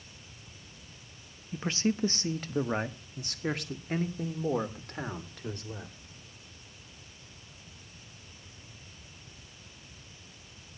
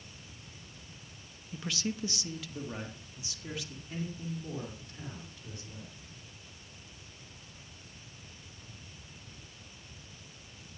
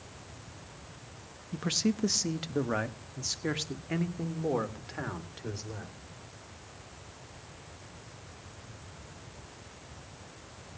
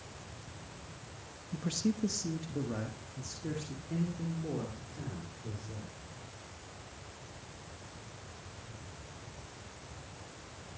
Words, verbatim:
He perceived the sea to the right and scarcely anything more of the town to his left.